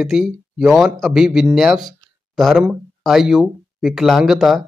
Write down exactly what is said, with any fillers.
स्थिति, यौन अभिविन्यास, धर्म, आयु, विकलांगता।